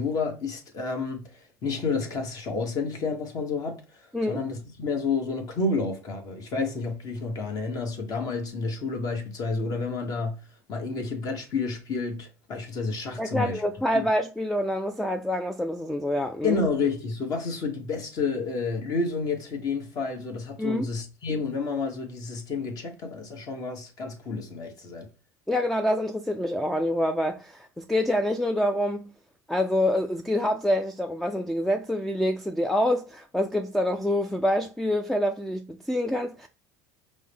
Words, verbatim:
Jura ist ähm, nicht nur das klassische Auswendiglernen, was man so hat, Mhm. sondern das ist mehr so, so eine Knobelaufgabe. Ich weiß nicht, ob du dich noch daran erinnerst, so damals in der Schule beispielsweise oder wenn man da mal irgendwelche Brettspiele spielt, beispielsweise Schach Ja zum klar, diese Beispiel. Fallbeispiele und dann musst du halt sagen, was da los ist und so, ja. Mhm. Genau, richtig. So, was ist so die beste äh, Lösung jetzt für den Fall? So, das hat so ein Mhm. System und wenn man mal so dieses System gecheckt hat, dann ist das schon was ganz Cooles, um ehrlich zu sein. Ja, genau, das interessiert mich auch an Jura, weil es geht ja nicht nur darum, also es geht hauptsächlich darum, was sind die Gesetze, wie legst du die aus, was gibt es da noch so für Beispielfälle, auf die du dich beziehen kannst.